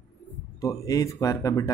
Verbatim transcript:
तो ए स्क्वायर का बेटा